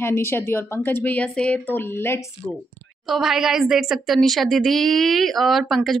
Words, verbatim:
है निशा दी और पंकज भैया से, तो लेट्स गो। तो भाई गाइस देख सकते हो निशा दीदी और पंकज